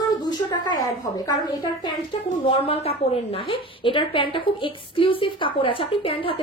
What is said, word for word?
দুশো টাকা অ্যাড হবে, কারণ এটার প্যান্টটা কোনো নর্মাল কাপড়ের না। হ্যাঁ, এটার প্যান্টটা খুব এক্সক্লুসিভ কাপড় আছে, আপনি প্যান্ট হাতে